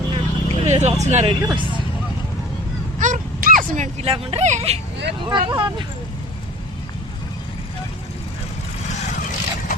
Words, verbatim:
Adesso faccio una rete rossa. Ah, caso non filavo un re.